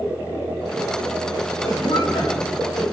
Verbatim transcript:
(no speech)